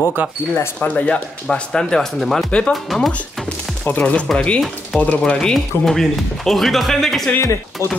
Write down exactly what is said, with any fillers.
boca y la espalda ya bastante, bastante mal. Pepa, vamos. Otros dos por aquí, otro por aquí. ¿Cómo viene? Ojito, gente, que se viene. Otro